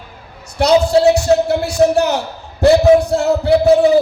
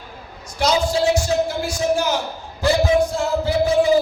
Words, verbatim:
staff selection commission ನ paper ಸಹ paper